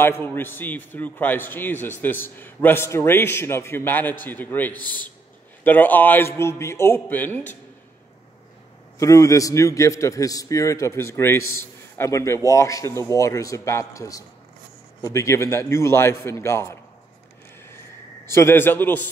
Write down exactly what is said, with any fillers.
life will receive through Christ Jesus, this restoration of humanity to grace, that our eyes will be opened through this new gift of his Spirit, of his grace, and when we're washed in the waters of baptism, we'll be given that new life in God. So there's that little